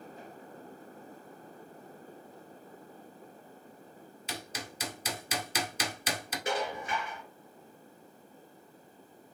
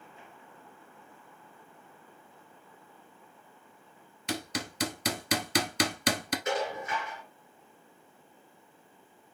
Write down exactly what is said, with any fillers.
(no speech)